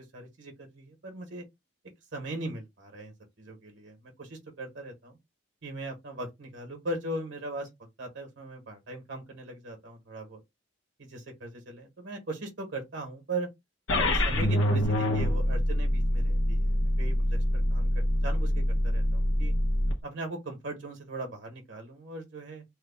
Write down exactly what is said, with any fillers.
सारी चीज़ें कर रही है, पर मुझे एक समय नहीं मिल पा रहा है इन सब चीज़ों के लिए। मैं कोशिश तो करता रहता हूँ कि मैं अपना वक़्त निकालूँ, पर जो मेरे पास वक़्त आता है उसमें मैं पार्ट टाइम काम करने लग जाता हूँ थोड़ा बहुत, कि जिससे खर्चे चलें। तो मैं कोशिश तो करता हूँ, पर अ, समय की थोड़ी-सी देखिए वो अड़चनें बीच में रहती है। मैं कई प्रोजेक्ट्स पर काम कर जानबूझ के करता रहता हूँ कि अपने आप को कम्फ़र्ट ज़ोन से थोड़ा बाहर निकालूँ और जो है